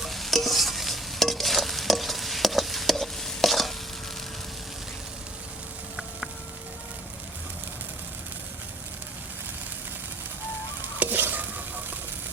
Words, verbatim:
(no speech)